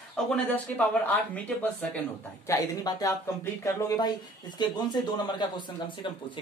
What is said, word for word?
और गुना दस की पावर आठ मीटर पर सेकंड होता है। क्या इतनी बातें आप कंप्लीट कर लोगे भाई? इसके गुण से दो नंबर का क्वेश्चन कम से कम पूछे